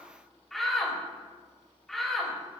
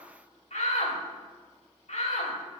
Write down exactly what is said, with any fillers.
(no speech)